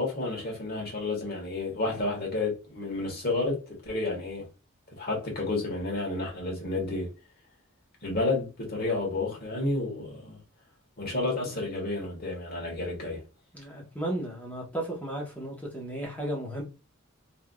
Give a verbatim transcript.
انا شايف انها ان شاء الله لازم يعني ايه واحده واحده كده من من الصغر تبتدي يعني ايه تتحط كجزء مننا، يعني ان احنا لازم ندي للبلد بطريقه او باخرى يعني و... وان شاء الله تاثر ايجابيا قدام يعني على الاجيال الجايه. اتمنى، انا اتفق معاك في نقطه ان هي حاجه مهمه